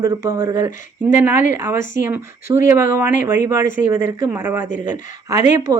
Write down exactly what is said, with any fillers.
இருப்பவர்கள் இந்த நாளில் அவசியம் சூரிய பகவானை வழிபாடு செய்வதற்கு மறவாதீர்கள். அதே போல்